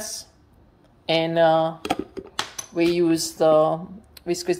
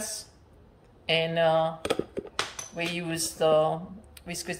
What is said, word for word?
and uh, we use the Whiskas